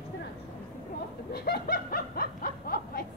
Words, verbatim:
Страшно, просто.